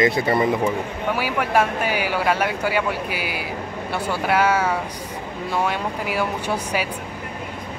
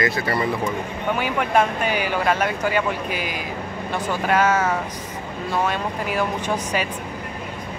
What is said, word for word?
ese tremendo juego. Fue muy importante lograr la victoria porque nosotras no hemos tenido muchos sets